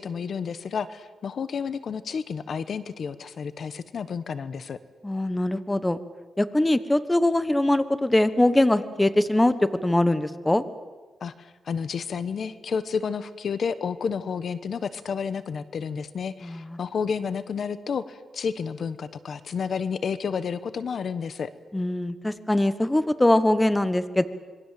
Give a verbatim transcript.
人もいるんですが、まあ、方言はね、この地域のアイデンティティを支える大切な文化なんです。ああ、なるほど。逆に共通語が広まることで方言が消えてしまうっていうこともあるんですか？あ、あの実際にね、共通語の普及で多くの方言っていうのが使われなくなってるんですね。まあ、ああ、方言がなくなると、地域の文化とかつながりに影響が出ることもあるんです。うん、確かに祖父母とは方言なんですけど